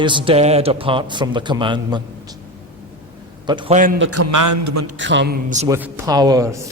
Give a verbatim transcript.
is dead apart from the commandment. But when the commandment comes with power